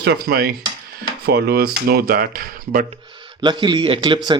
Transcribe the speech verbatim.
of my followers know that, but luckily Eclipse and